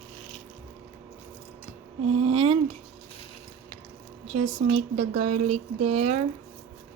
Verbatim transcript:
And just make the garlic there